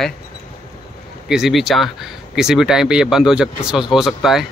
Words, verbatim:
किसी भी चा किसी भी टाइम पे ये बंद हो, हो सकता है।